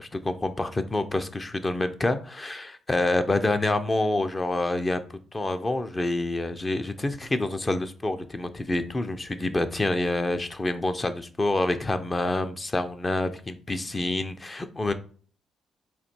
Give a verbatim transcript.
Je te comprends parfaitement parce que je suis dans le même cas. Euh, bah dernièrement, genre euh, il y a un peu de temps avant, j'ai euh, j'ai j'étais inscrit dans une salle de sport, j'étais motivé et tout. Je me suis dit bah tiens, il y a- j'ai trouvé une bonne salle de sport avec hammam, sauna, avec une piscine.